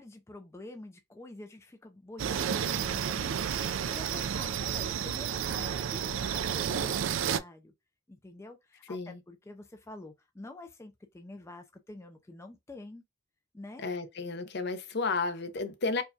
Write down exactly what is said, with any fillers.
de problema, de coisa, e a gente fica boiando. Entendeu? Sim. Até porque você falou, não é sempre que tem nevasca, tem ano que não tem, né? É, tem ano que é mais suave. Tem tem